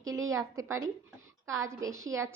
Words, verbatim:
গেলেই আসতে পারি, কাজ বেশি আছে।